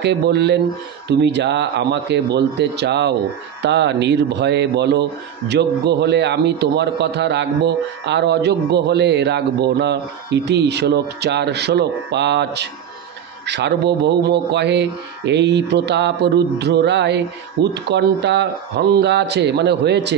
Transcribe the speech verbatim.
কে বললেন, তুমি যা আমাকে বলতে চাও তা নির্ভয়ে বলো। যোগ্য হলে আমি তোমার কথা রাখব, আর অযোগ্য হলে রাখব না। ইতি শ্লোক চার। শ্লোক পাঁচ। সার্বভৌম কহে, এই প্রতাপ রুদ্র রায় উৎকণ্ঠা হঙ্গাছে মানে হয়েছে